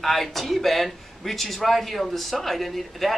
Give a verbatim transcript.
I T band, which is right here on the side, and it, that